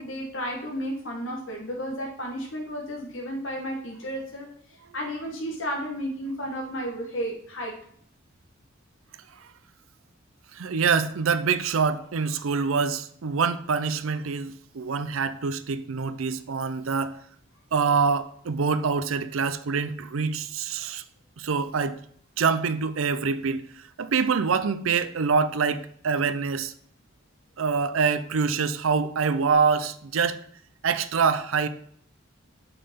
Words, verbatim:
they try to make fun of it because that punishment was just given by my teacher itself, and even she started making fun of my he- height. Yes, that big shot in school was one punishment is one had to stick notice on the uh, board outside class couldn't reach, so I jump into every pit. Uh, People walking pay a lot like awareness, uh, uh, curious how I was just extra height